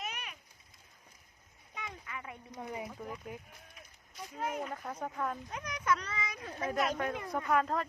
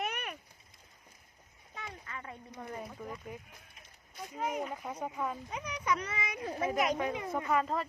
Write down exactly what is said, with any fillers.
นั่นอะไรบินแรงตัวเล็กๆนี่นะคะสะพานไม่ไม่สำเร็จถึงมันใหญ่นิดนึงสะพานทอด